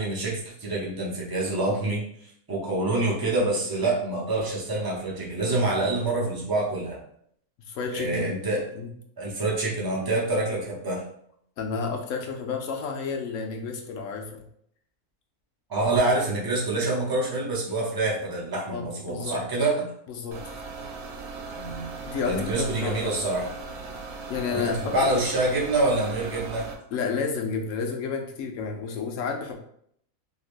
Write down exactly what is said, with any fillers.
مشاكل كتيره جدا في الجهاز الهضمي وقولوني وكده، بس لا ما اقدرش استغنى عن الفرايد تشيكن، لازم على الاقل مره في الاسبوع اكلها. فرايد آه، تشيكن. انت الفرايد تشيكن اه، انت إيه اكتر اكله بتحبها؟ انا اكتر اكله بحبها بصراحه هي النجريسكو لو عارفها. اه لا عارف ان جريسكو ليش مكرونه بشاميل بس جواها فراخ بدل اللحمه اه المفرومه، صح بالظبط. كده؟ بالظبط. دي لان اكتر حاجه الجريسكو دي جميله بحبها الصراحه. يعني انت انا. بتحبها على وشها جبنه ولا من غير جبنه؟ لا، لازم جبنه، لازم جبن كتير كمان، وس- وساعات بحب